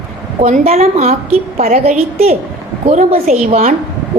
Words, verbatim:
கொந்தளம் ஆக்கிப் பரகழித்து குறும்பு செய்வான்